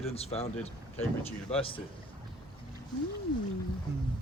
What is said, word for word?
Students founded Cambridge University. Mm.